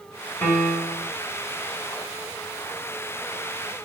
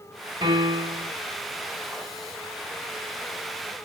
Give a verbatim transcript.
(no speech)